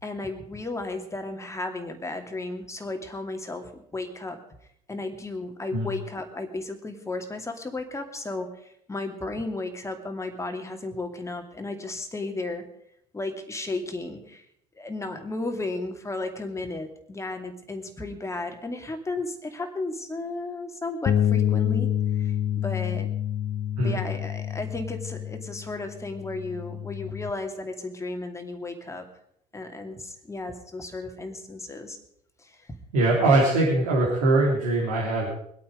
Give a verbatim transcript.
and I realize that I'm having a bad dream. So I tell myself, wake up. And I do. I Mm. wake up. I basically force myself to wake up. So my brain wakes up, but my body hasn't woken up. And I just stay there, like shaking, not moving for like a minute. Yeah, and it's, it's pretty bad. And it happens, it happens uh, somewhat frequently. But but yeah, Mm. I, I I think it's it's a sort of thing where you where you realize that it's a dream and then you wake up, and, and it's, yeah, it's those sort of instances. Yeah, I was thinking a recurring dream I have